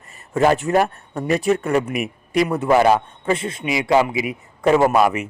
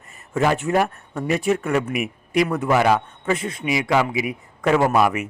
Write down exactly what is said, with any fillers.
Rajula nature ક્લબની team દ્વારા પ્રશંસનીય કામગીરી કરવામાં આવી.